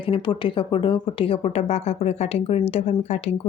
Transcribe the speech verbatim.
এখানে পট্টি কাপড়ও পট্টি কাপড়টা বাঁকা করে কাটিং করে নিতে হবে। আমি কাটিং